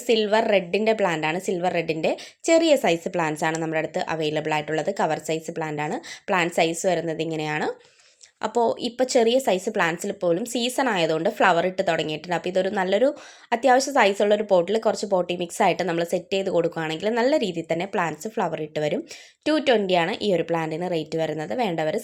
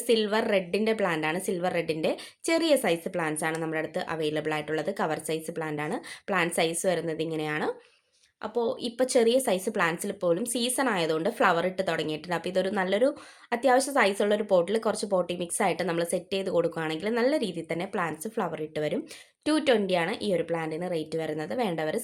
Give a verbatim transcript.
Silver റെഡിൻ്റെ plant ആണ്. Silver റെഡിൻ്റെ ചെറിയ size plants ആണ് നമ്മുടെ അടുത്ത് അവൈലബിൾ ആയിട്ടുള്ളത്. കവർ സൈസ് പ്ലാന്റ് ആണ്. പ്ലാന്റ് സൈസ് വരുന്നത് ഇങ്ങനെയാണ്. അപ്പോൾ ഇപ്പോൾ ചെറിയ സൈസ് പ്ലാന്റ്സിൽ പോലും സീസൺ ആയതുകൊണ്ട് ഫ്ലവർ ഇട്ട് തുടങ്ങിയിട്ടുണ്ട്. അപ്പോൾ ഇതൊരു നല്ലൊരു അത്യാവശ്യം സൈസുള്ളൊരു പോട്ടിൽ കുറച്ച് പോട്ടി മിക്സ് ആയിട്ട് നമ്മൾ സെറ്റ് ചെയ്ത് കൊടുക്കുകയാണെങ്കിൽ നല്ല രീതിയിൽ തന്നെ പ്ലാന്റ്സ് ഫ്ലവർ ഇട്ട് വരും. ടു ട്വൻറ്റി ആണ് ഈ ഒരു പ്ലാന്റിന് റേറ്റ് വരുന്നത്. വേണ്ടവർ